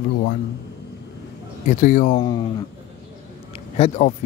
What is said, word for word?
Everyone, ito yung head office